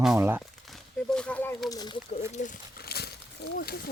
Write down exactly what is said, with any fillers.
ห้องละไปเบิ่งขาลายของมันบ่เกิดเลยโอ้ย